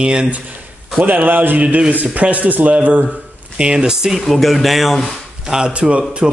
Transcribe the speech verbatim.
And what that allows you to do is to press this lever, and the seat will go down uh, to a to a